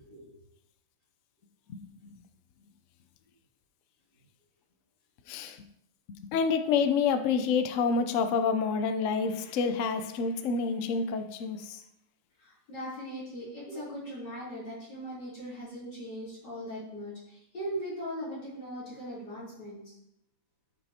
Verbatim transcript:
And it made me appreciate how much of our modern life still has roots in ancient cultures. Definitely, it's a good reminder that human nature hasn't changed all that much, even with all our technological advancements.